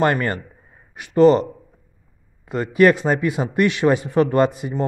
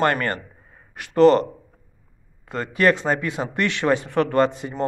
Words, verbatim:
момент, что текст написан в тысяча восемьсот двадцать седьмом